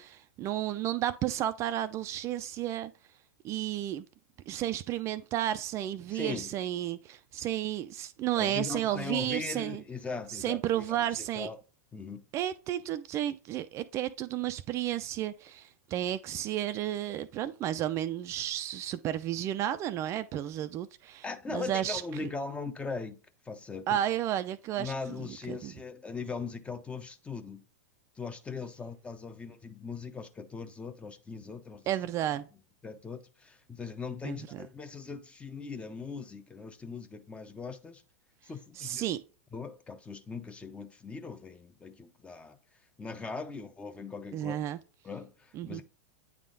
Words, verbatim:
Não, não dá para saltar à adolescência e sem experimentar, sem ver, sem, sem, não é? Ouvir, sem ouvir, ouvir sem, exato, sem exato, provar, sem. Uhum. É, tem tudo, tem, é, é tudo uma experiência. Tem é que ser, pronto, mais ou menos supervisionada, não é? Pelos adultos. Ah, não, mas a nível acho musical que... não creio que faça. Ah, eu olha, que eu acho na adolescência, que... a nível musical, tu ouves tudo. Tu aos treze estás a ouvir um tipo de música, aos catorze outro, aos quinze outro, aos é verdade. Outro. Ou seja, não tens nada, começas a definir a música, não é? O estilo de música que mais gostas. Sim. Porque há pessoas que nunca chegam a definir, ouvem aquilo que dá na rádio, ou ouvem qualquer coisa. Uhum. Uhum. Mas